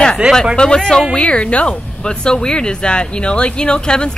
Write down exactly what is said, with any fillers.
That's yeah, it but, but what's so weird, no, what's so weird is that, you know, like, you know, Kevin's